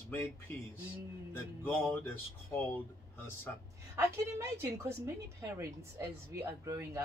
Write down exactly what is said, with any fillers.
made peace mm. that God has called her son. I can imagine, because many parents, as we are growing up,